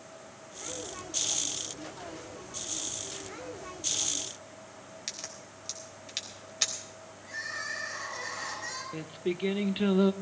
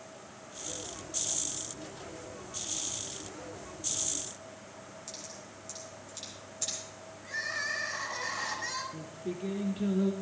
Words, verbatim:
It's beginning to look